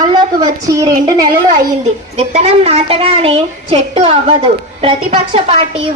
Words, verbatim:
లోకి వచ్చి రెండు నెలలు అయ్యింది. విత్తనం నాటగానే చెట్టు అవ్వదు. ప్రతిపక్ష పార్టీ